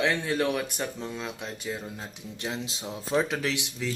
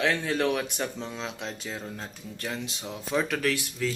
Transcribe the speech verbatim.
Ayun, hello, what's up mga kajero natin dyan. So, for today's video,